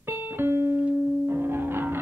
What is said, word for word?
(no speech)